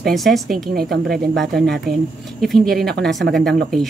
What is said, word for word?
expenses, thinking na ito ang bread and butter natin if hindi rin ako nasa magandang location.